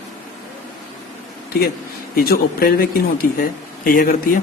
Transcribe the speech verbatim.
ठीक है। ये जो ओप्रेल वेकिन होती है ये क्या करती है,